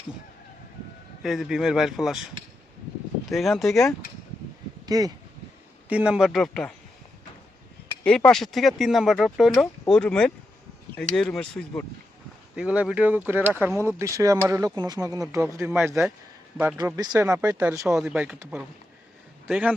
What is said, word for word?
এই যে বিমের বাইর ফ্লাশ। তো এখান থেকে কি তিন নাম্বার ড্রপটা, এই পাশের থেকে তিন নাম্বার ড্রপটা হলো ওই রুমের, এই যে এই রুমের সুইচ বোর্ড। এগুলো ভিডিও করে রাখার মূল উদ্দেশ্যই আমার হলো কোনো সময় কোনো ড্রপ যদি মার যায় বা ড্রপ বিশ্রয় না পাই তাহলে সহজেই বাইর করতে পারবো। তো এখান